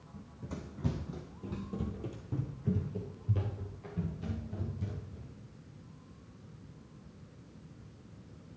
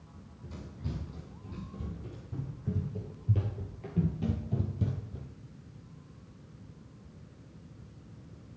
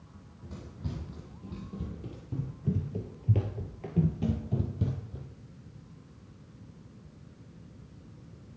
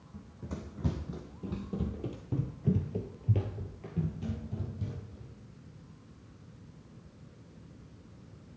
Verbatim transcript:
(no speech)